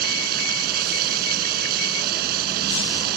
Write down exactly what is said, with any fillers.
(no speech)